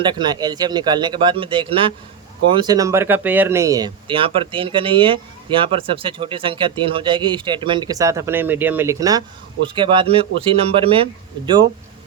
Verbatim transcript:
रखना है। एलसीएम निकालने के बाद में देखना कौन से नंबर का पेयर नहीं है। तो यहाँ पर तीन का नहीं है, तो यहाँ पर सबसे छोटी संख्या तीन हो जाएगी। स्टेटमेंट के साथ अपने मीडियम में लिखना। उसके बाद में उसी नंबर में जो